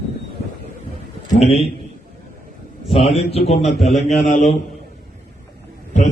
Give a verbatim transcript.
కానీ సాధించుకున్న తెలంగాణలో